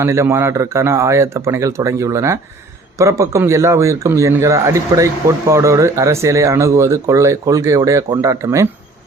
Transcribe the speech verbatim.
மாநில மாநாட்டிற்கான ஆயத்த பணிகள் தொடங்கியுள்ளன. பிறப்புக்கும் எல்லா உயிர்க்கும் என்கிற அடிப்படை கோட்பாடோடு அரசியலை அணுகுவது கொள்ளை கொள்கையுடைய கொண்டாட்டமே